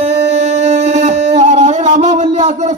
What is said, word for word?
रामा म्हणली असं